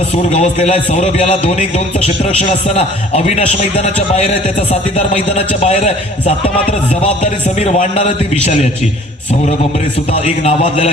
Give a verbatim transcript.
सूर गवसलेला आहे. सौरभ याला दोन एक दोनचं क्षेत्ररक्षण असताना अविनाश मैदानाच्या बाहेर आहे, त्याचा साथीदार मैदानाच्या बाहेर आहे. आता मात्र जबाबदारी समीर वाढणार आहे ती विशाल याची. सौरभ अंबरे सुद्धा एक नावाजलेला